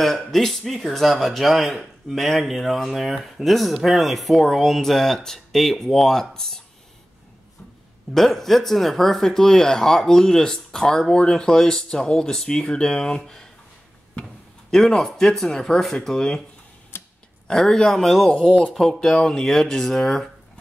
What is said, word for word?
Uh, these speakers have a giant magnet on there. This is apparently four ohms at eight watts. But it fits in there perfectly. I hot glued a cardboard in place to hold the speaker down. Even though it fits in there perfectly. I already got my little holes poked out on the edges there.